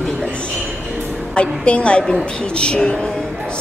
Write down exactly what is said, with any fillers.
I think I've been teaching